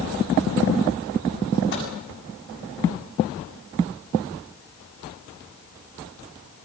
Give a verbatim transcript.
(no speech)